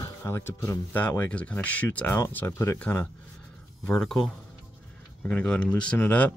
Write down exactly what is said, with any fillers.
I like to put them that way because it kind of shoots out, so I put it kind of vertical. We're going to go ahead and loosen it up.